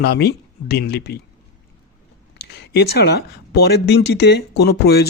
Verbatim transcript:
নামই দিনলিপি। এছাড়া পরের দিনটিতে কোনো প্রয়োজন